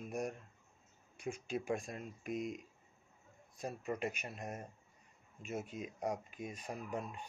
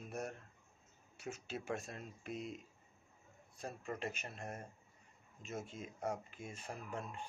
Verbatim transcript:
अंदर fifty percent भी sun protection है, जो कि आपकी सन बर्न